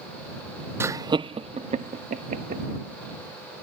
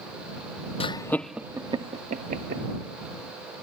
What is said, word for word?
(no speech)